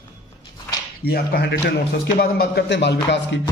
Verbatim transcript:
ये आपका hand written notes है। उसके बाद हम बात करते हैं बाल विकास की।